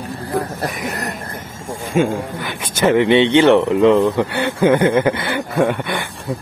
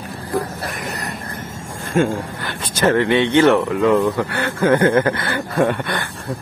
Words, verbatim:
Carane iki lho lho.